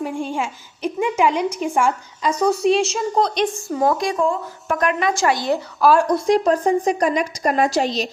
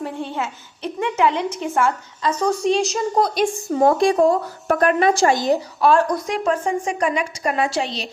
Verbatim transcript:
में नहीं है। इतने टैलेंट के साथ एसोसिएशन को इस मौके को पकड़ना चाहिए और उसे पर्सन से कनेक्ट करना चाहिए।